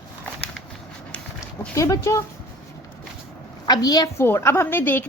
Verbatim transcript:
Okay बच्चों, अब ये है फोर। अब हमने देख